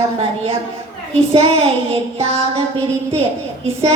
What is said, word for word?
மரியம் இசை எட்டாக பிரித்து இசை